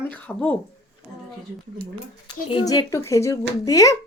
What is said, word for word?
আমি খাবো এই যে একটু খেজুর গুড় দিয়ে